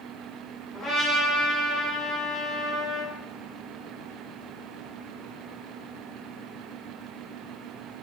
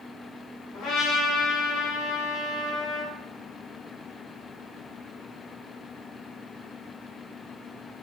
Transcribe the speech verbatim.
(no speech)